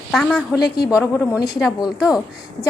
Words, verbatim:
তা না হলে কি বড় বড় মনীষীরা বলতো যে